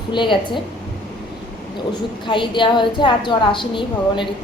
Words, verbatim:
ফুলে গেছে। ওষুধ খাইয়ে দেওয়া হয়েছে, আর জ্বর আসেনি ভগবানের